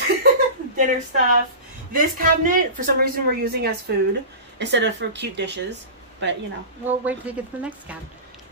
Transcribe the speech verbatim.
dinner stuff. This cabinet, for some reason, we're using as food instead of for cute dishes. But, you know. Well, wait till you get to the next cabinet.